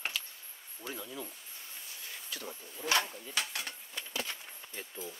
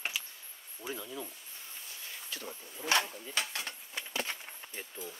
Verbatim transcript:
俺何飲む？ちょっと待って、俺なんか入れて。えっと、